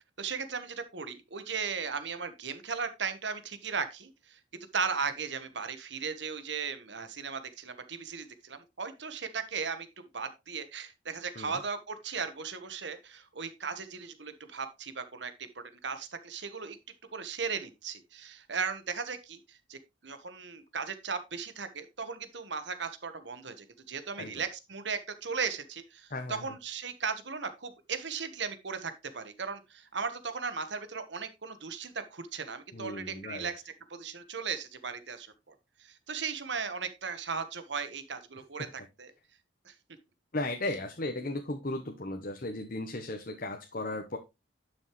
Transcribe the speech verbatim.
তো সেক্ষেত্রে আমি যেটা করি, ওই যে আমি আমার গেম খেলার টাইমটা আমি ঠিকই রাখি। কিন্তু তার আগে যে আমি বাড়ি ফিরে যে ওই যে আ সিনেমা দেখছিলাম বা টিভি সিরিজ দেখছিলাম, হয়তো সেটাকে আমি একটু বাদ দিয়ে দেখা যায় হুম, খাওয়া-দাওয়া করছি আর বসে, বসে ওই কাজের জিনিসগুলো একটু ভাবছি বা কোনো একটা ইম্পোর্টেন্ট কাজ থাকলে সেগুলো একটু, একটু করে সেরে নিচ্ছি। কারণ দেখা যায় কি যে যখন কাজের চাপ বেশি থাকে তখন কিন্তু মাথা কাজ করাটা বন্ধ হয়ে যায়। কিন্তু যেহেতু আমি একদম। রিল্যাক্স মুড এ একটা চলে এসেছি, হ্যাঁ, হ্যাঁ, তখন হ্যাঁ। সেই কাজগুলো না খুব এফিশিয়েন্টলি আমি করে থাকতে পারি। কারণ আমার তো তখন আর মাথার ভেতরে অনেক কোন দুশ্চিন্তা ঘুরছে না। আমি কিন্তু হুম, অলরেডি একটা রাইট। রিল্যাক্সড একটা পজিশন এ চলে এসেছি বাড়িতে আসার পর। তো সেই সময় অনেকটা সাহায্য হয় এই কাজগুলো করে থাকতে। না এটাই আসলে এটা কিন্তু খুব গুরুত্বপূর্ণ যে আসলে যে দিন শেষে আসলে কাজ করার প